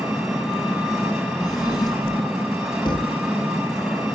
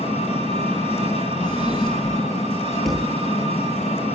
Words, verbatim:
(no speech)